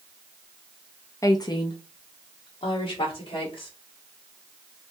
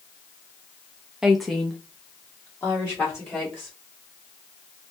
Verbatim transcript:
eighteen. Irish batter cakes.